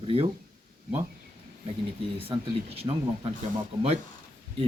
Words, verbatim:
Rio, mo, lagi niki santali kichnong, mang pan kaya mau kamay.